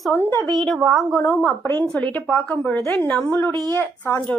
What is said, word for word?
சொந்த வீடு வாங்கணும் அப்படின்னு சொல்லிட்டு பார்க்கும் பொழுது நம்மளுடைய சான்றோர்